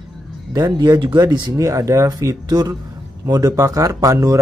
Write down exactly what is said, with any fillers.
Dan dia juga di sini ada fitur mode pakar panorama